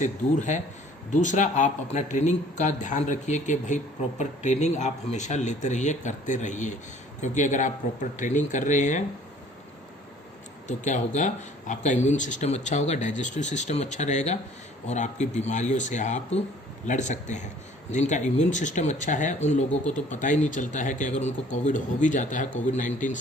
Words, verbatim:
से दूर है। दूसरा, आप अपना ट्रेनिंग का ध्यान रखिए कि भाई प्रॉपर ट्रेनिंग आप हमेशा लेते रहिए, करते रहिए, क्योंकि अगर आप प्रॉपर ट्रेनिंग कर रहे हैं तो क्या होगा, आपका इम्यून सिस्टम अच्छा होगा, डाइजेस्टिव सिस्टम अच्छा रहेगा और आपकी बीमारियों से आप लड़ सकते हैं। जिनका इम्यून सिस्टम अच्छा है उन लोगों को तो पता ही नहीं चलता है कि अगर उनको कोविड हो भी जाता है, कोविड नाइन्टीन